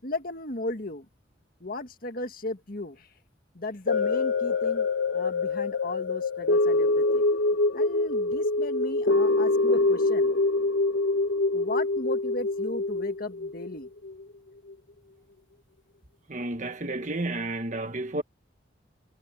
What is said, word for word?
Let him mold you. What struggles shaped you? That's the main key thing uh, behind all those struggles and everything. And this made me uh, ask you a question. What motivates you to wake up daily? Mm, definitely. And uh, before